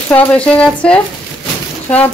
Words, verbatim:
সব এসে গেছে, সব